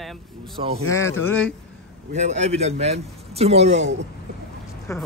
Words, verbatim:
Em. So yeah, thử đi. We have evidence, man. Tomorrow.